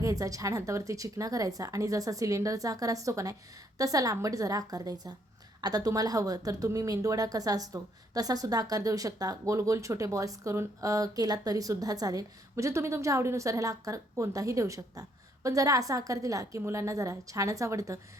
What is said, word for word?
घ्यायचा, छान हातावरती चिकना करायचा आणि जसा सिलेंडरचा आकार असतो का नाही तसा लांबट जरा आकार द्यायचा. आता तुम्हाला हवं तर तुम्ही मेंदूवडा कसा असतो तसा सुद्धा आकार देऊ शकता. गोल गोल छोटे बॉल्स करून केला तरीसुद्धा चालेल. म्हणजे तुम्ही तुमच्या आवडीनुसार ह्याला आकार कोणताही देऊ शकता. पण जरा असा आकार दिला की मुलांना जरा छानच आवडतं.